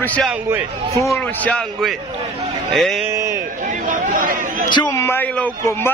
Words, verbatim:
Shangwe, full shangwe. Eh, chuma hilo uko